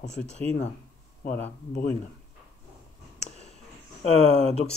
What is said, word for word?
en feutrine, voilà, brune. Euh, donc